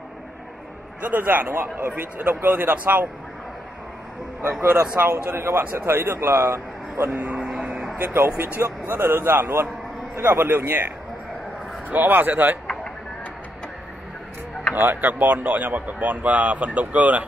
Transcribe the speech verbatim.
Rất đơn giản đúng không ạ? Ở phía động cơ thì đặt sau, động cơ đặt sau, cho nên các bạn sẽ thấy được là phần kết cấu phía trước rất là đơn giản luôn, tất cả vật liệu nhẹ, gõ vào sẽ thấy. Đấy, carbon, đọ nhà bằng carbon và phần động cơ này